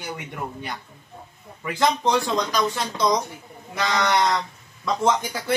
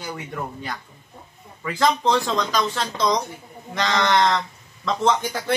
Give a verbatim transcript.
i-withdraw niya. For example, sa one thousand to, nga makuha kita